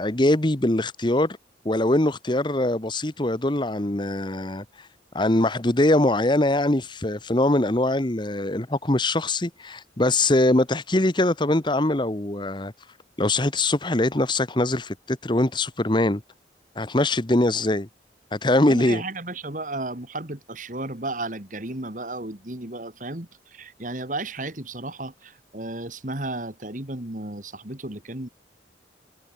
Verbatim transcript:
إعجابي بالاختيار، ولو إنه اختيار بسيط ويدل عن عن محدودية معينة، يعني في في نوع من أنواع ال- الحكم الشخصي. بس ما تحكي لي كده، طب أنت يا عم لو لو صحيت الصبح لقيت نفسك نازل في التتر وأنت سوبرمان، هتمشي الدنيا إزاي؟ هتعمل ولا اي إيه؟ حاجه يا باشا بقى، محاربه اشرار بقى على الجريمه بقى، واديني بقى فاهم. يعني ابقى عايش حياتي بصراحه. آه، اسمها تقريبا آه، صاحبته اللي كان